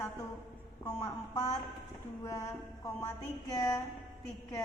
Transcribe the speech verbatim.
satu koma empat, dua koma tiga, tiga